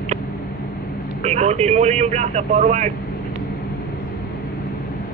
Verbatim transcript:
Ikutin muna yung block sa forward.